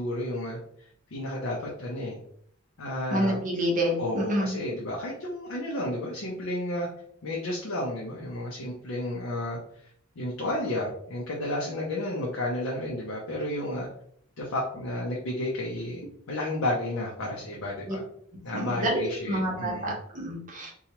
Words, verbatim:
Siguro yung, ah, pinakadapat ano, eh, ah Manatili din, oo, mm. kasi 'di ba kahit yung ano lang 'di ba simpleng, ah, medyas lang 'di ba, yung mga simpleng, ah, yung tuwalya, yung kadalasan na gano'n magkano lang rin 'di ba? Pero yung, ah, the fact na nagbigay ka, eh, malaking bagay na para sa iba 'di ba, na Lalo na sa ma-appreciate, mga bata, mm. mm.